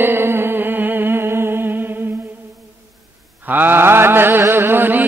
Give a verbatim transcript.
हाल मोरी